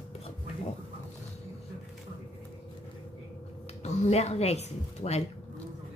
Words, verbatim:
Merveille, cette toile.